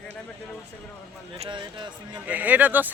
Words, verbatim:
এটা এটা সিঙ্গেল এটা তো